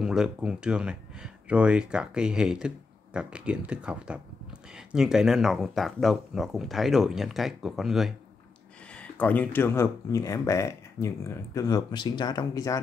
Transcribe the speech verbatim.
cùng lớp cùng trường này, rồi các cái hệ thức, các cái kiến thức học tập. Nhưng cái này nó cũng tác động, nó cũng thay đổi nhân cách của con người. Có những trường hợp những em bé, những trường hợp mà sinh ra trong cái gia